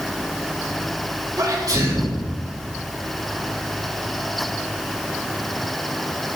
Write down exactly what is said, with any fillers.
What?